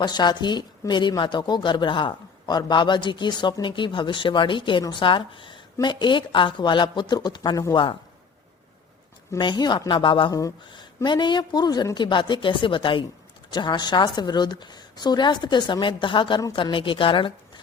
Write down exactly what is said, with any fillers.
पश्चात ही मेरी माता को गर्भ रहा और बाबा जी की स्वप्न की भविष्यवाणी के अनुसार मैं एक आंख वाला पुत्र उत्पन्न हुआ। मैं ही अपना बाबा हूँ। मैंने यह पूर्व जन्म की बातें कैसे बताई, जहाँ शास्त्र विरुद्ध सूर्यास्त के समय दाह कर्म करने के कारण